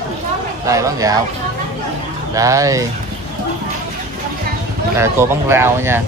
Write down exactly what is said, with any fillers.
Đây bán gạo. Đây là cô bán rau nha.